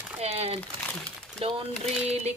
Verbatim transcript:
and don't really